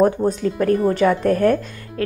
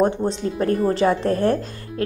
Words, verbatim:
बहुत वो स्लिपरी हो जाते हैं।